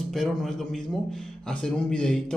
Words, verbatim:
pero no es lo mismo hacer un videíto